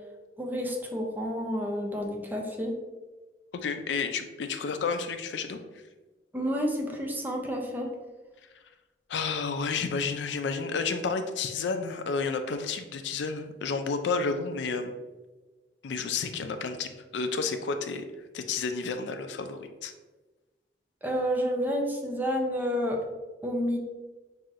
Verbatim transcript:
au restaurant, euh, dans des cafés. Ok, et tu, et tu préfères quand même celui que tu fais chez toi? Ouais, c'est plus simple à faire. Ah ouais, j'imagine, j'imagine. Euh, tu me parlais de tisane, Euh, il y en a plein de types de tisanes. J'en bois pas, j'avoue, mais, euh, mais je sais qu'il y en a plein de types. Euh, toi, c'est quoi tes, tes tisanes hivernales favorites? Euh, j'aime bien une tisane euh, au miel.